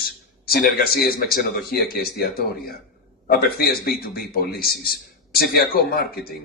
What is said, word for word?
συνεργασίες με ξενοδοχεία και εστιατόρια, απευθείας μπι του μπι πωλήσεις, ψηφιακό μάρκετινγκ,